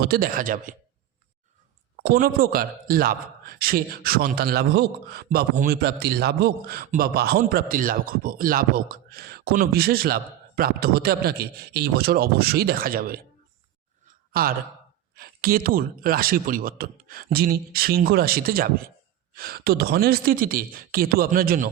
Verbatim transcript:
হতে দেখা যাবে। কোনো প্রকার লাভ, সে সন্তান লাভ হোক বা ভূমি প্রাপ্তির লাভ হোক বা বাহন প্রাপ্তির লাভ লাভ হোক, কোনো বিশেষ লাভ প্রাপ্ত হতে আপনাকে এই বছর অবশ্যই দেখা যাবে। আর কেতুর রাশি পরিবর্তন, যিনি সিংহ রাশিতে যাবে, তো ধনের স্থিতিতে কেতু আপনার জন্য